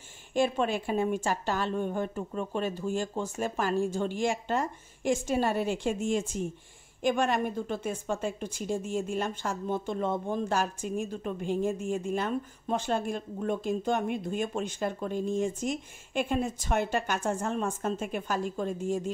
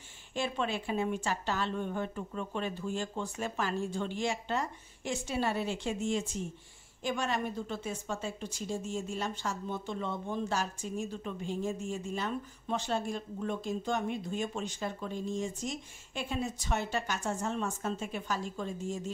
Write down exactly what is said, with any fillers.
এরপরে এখানে আমি চারটা আলু এভাবে টুকরো করে ধুয়ে কষলে পানি ঝরিয়ে একটা স্ট্রেনারে রেখে দিয়েছি। এবার আমি দুটো তেজপাতা একটু ছিঁড়ে দিয়ে দিলাম, স্বাদ মতো লবণ, দারচিনি দুটো ভেঙে দিয়ে দিলাম। মশলাগুলো কিন্তু আমি ধুয়ে পরিষ্কার করে নিয়েছি। এখানে ছয়টা কাঁচা ঝাল মাঝখান থেকে ফালি করে দিয়ে দিলাম।